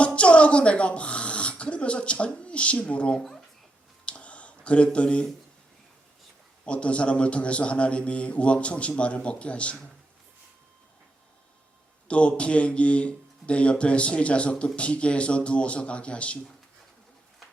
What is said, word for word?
어쩌라고 내가 막 그러면서 전심으로 그랬더니 어떤 사람을 통해서 하나님이 우왕청심말을 먹게 하시고 또 비행기 내 옆에 세 좌석도 비게 해서 누워서 가게 하시고